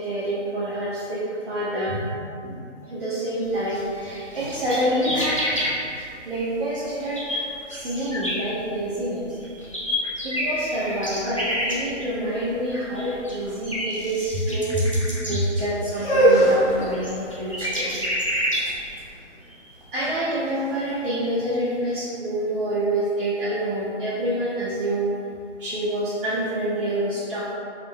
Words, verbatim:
caring for her sick father. At the same time, it suddenly made West didn't see me like laziness. It was survival. It reminded me how easy it is to misjudge someone without knowing the full story. And I remember a teenager in my school who always ate alone. Everyone assumed she was unfriendly or stuck.